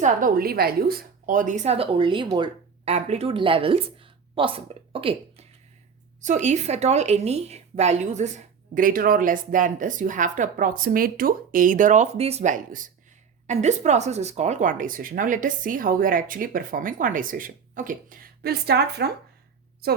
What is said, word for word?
are the only values or these are the only volt amplitude levels possible. Okay. So if at all any values is greater or less than this, you have to approximate to either of these values. And this process is called quantization. Now let us see how we are actually performing quantization. Okay. We'll start from, so